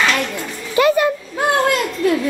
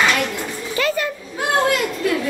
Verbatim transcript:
Aynen. Gel sen.